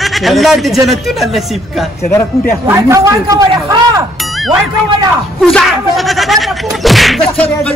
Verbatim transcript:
Allah di janatun Allah sipka. Saudara kuda. Wai kau wai kau ya ha. Wai kau ya. Kusa.